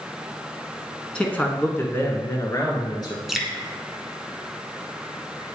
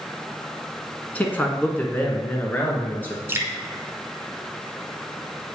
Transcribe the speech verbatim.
TikTok looked at them and then around in one circle.